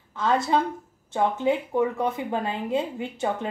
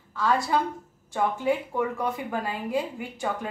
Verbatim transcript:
आज हम chocolate cold coffee बनाएंगे विथ चॉकलेट